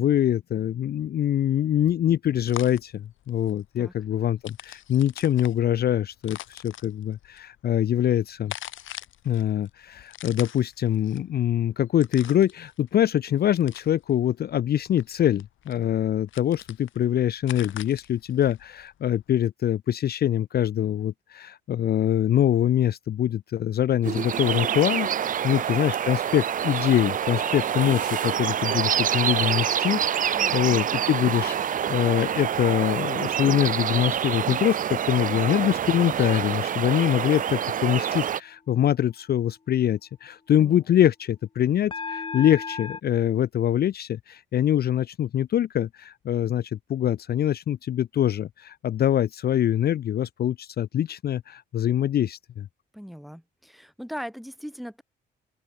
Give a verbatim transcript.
Вы это н не не переживайте. Вот. Я как Так. бы вам там ничем не угрожаю, что это всё как бы, э, является, э, допустим, м, какой-то игрой. Тут, понимаешь, очень важно человеку вот объяснить цель, э, того, что ты проявляешь энергию. Если у тебя, э, перед, э, посещением каждого вот, э, нового места будет, э, заранее заготовлен план, некий, знаешь, конспект идей, конспект эмоций, которые ты будешь этим людям нести, вот, и ты будешь, э, это свою энергию демонстрировать не просто как энергию, а энергию с комментариями, чтобы они могли это как-то поместить в матрицу своего восприятия, то им будет легче это принять, легче, э, в это вовлечься, и они уже начнут не только, э, значит, пугаться, они начнут тебе тоже отдавать свою энергию, у вас получится отличное взаимодействие. Поняла. Ну да, это действительно т